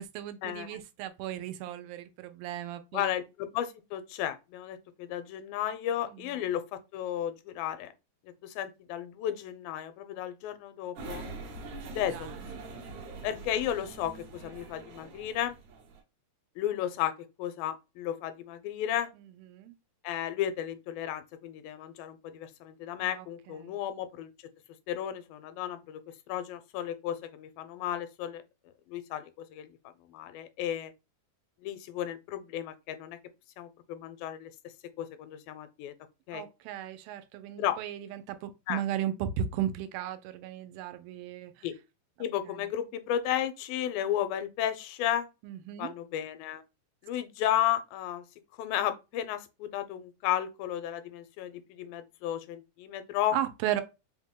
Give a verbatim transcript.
Questo punto di Eh. vista puoi risolvere il problema, Guarda, poi il proposito c'è. Abbiamo detto che da gennaio io Mh-mh. gliel'ho fatto giurare. Ho detto: "Senti, dal due gennaio, proprio dal giorno dopo, detox." Perché io lo so che cosa mi fa dimagrire, lui lo sa che cosa lo fa dimagrire. Mh-mh. Ehm, lui ha delle intolleranze, quindi deve mangiare un po' diversamente da me. Ah, Comunque è un okay. uomo, produce testosterone, sono una donna, produco estrogeno, so le cose che mi fanno male, so le uhm, lui sa le cose che gli fanno male e lì si pone il problema che non è che possiamo proprio mangiare le stesse cose quando siamo a dieta, okay? Okay, certo, quindi Però poi diventa po eh. magari un po' più complicato organizzarvi Sì, tipo come okay. gruppi proteici, le uova e il pesce Mh-mh. vanno bene. Lui già, uhm, siccome ha appena sputato un calcolo della dimensione di più di mezzo centimetro Ah, però